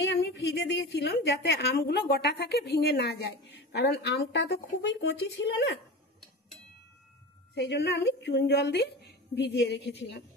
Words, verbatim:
আমি ফ্রিজে দিয়েছিলাম যাতে আমগুলো গোটা থাকে, ভেঙে না যায়, কারণ আমটা তো খুবই কচি ছিল না, সেই জন্য আমি চুন জল দিয়ে ভিজিয়ে রেখেছিলাম।